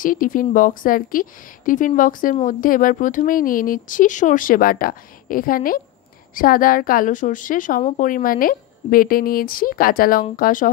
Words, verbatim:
Tiffin box আর কি। Tiffin বক্সের মধ্যে এবার প্রথমেই নিয়ে নিচ্ছি সর্ষে বাটা। এখানে সাদা আর কালো সর্ষে সম পরিমাণে বেটে নিয়েছি, কাঁচা লঙ্কা সহ